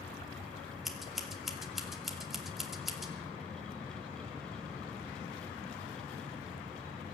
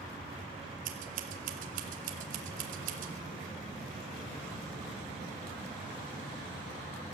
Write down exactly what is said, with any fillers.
(no speech)